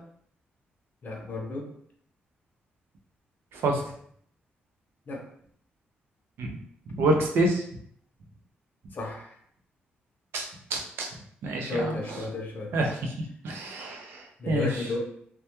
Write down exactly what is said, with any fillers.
لا برضو. الفصل. لا. ورك سبيس. صح. ماشي يا عم. شاطر شاطر شاطر. ماشي.